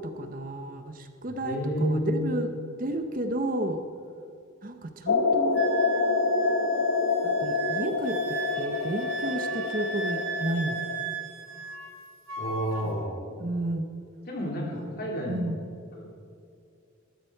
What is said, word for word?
とかな、宿題とかは出る出るけど、なんかちゃんとなんか家帰ってきて勉強した記憶がないの。ああ。うん。でもなんか海外の